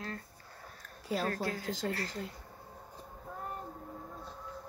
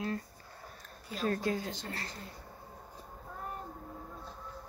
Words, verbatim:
Yeah, I'll play this way, this way.